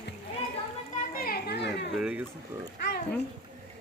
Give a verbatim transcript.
বেড়ে গেছে তো।